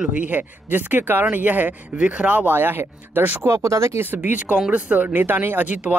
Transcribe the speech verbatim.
हुई है, जिसके कारण यह बिखराव आया है। दर्शकों, आपको बता दें कि इस बीच कांग्रेस नेता ने अजीत पवार